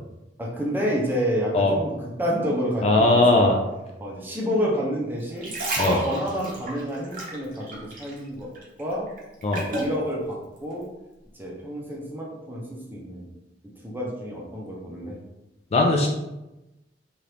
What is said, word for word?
아 근데 이제 약간 어. 좀 극단적으로 가는 아. 어, 십억을 받는 대신 어. 원하는 가능한 핸드폰을 가지고 사는 것과 어. 일억을 받고 이제 평생 스마트폰을 쓸 수 있는 이 두 가지 중에 어떤 걸 고를래? 나는 시,